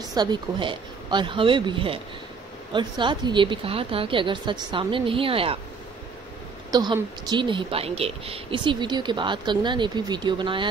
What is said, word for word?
सभी को है और हमें भी है। और साथ ही ये भी कहा था कि अगर सच सामने नहीं आया तो हम जी नहीं पाएंगे। इसी वीडियो के बाद कंगना ने भी वीडियो बनाया